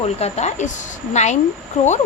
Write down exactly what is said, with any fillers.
Kolkata is nine crore